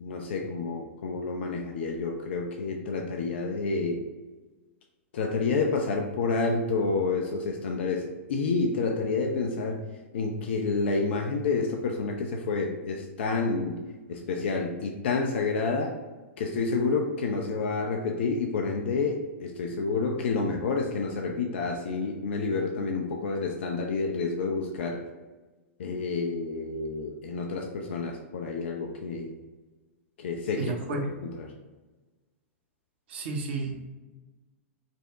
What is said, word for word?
No sé cómo, cómo lo manejaría. Yo creo que trataría de, trataría de pasar por alto esos estándares y trataría de pensar en que la imagen de esta persona que se fue es tan especial y tan sagrada que estoy seguro que no se va a repetir y por ende estoy seguro que lo mejor es que no se repita. Así me libero también un poco del estándar y del riesgo de buscar eh, en otras personas por ahí algo que, que sé que que ya no voy a fue. encontrar. Sí, sí.